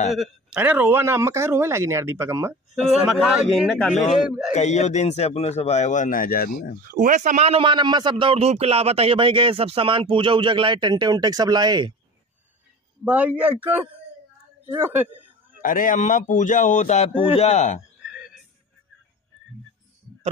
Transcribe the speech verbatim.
अरे रोवा ना अम्मा, कहे रोवे लगी यार दीपक अम्मा। कई दिन से अपने सब आया हुआ नाजाद ना वह सामान उमान अम्मा सब दौड़ धूप के लावत है भाई गए सब सामान पूजा उजा लाए टेंटे उंटे सब लाए भाई। अरे अम्मा पूजा होता है पूजा